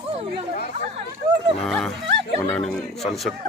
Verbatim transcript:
Ma una ng sunset.